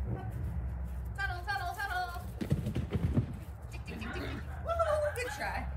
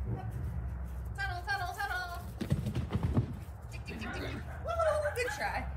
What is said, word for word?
Tunnel, tunnel, tunnel. Tick, tick, tick, tick. Woo, good try.